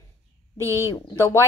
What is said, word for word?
the the white